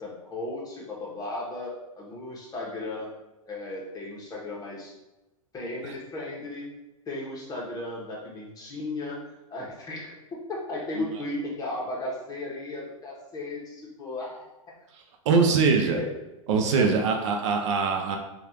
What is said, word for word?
coach, blá blá blá. No Instagram, é, tem o Instagram mais family friendly, tem o Instagram da pimentinha, aí tem, aí tem o Twitter, que é uma bagaceirinha do cacete, tipo... Ou seja, ou seja, a... a, a, a...